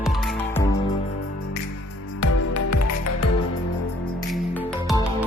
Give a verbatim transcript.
(no speech)